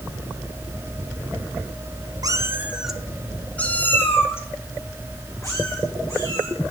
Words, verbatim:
(no speech)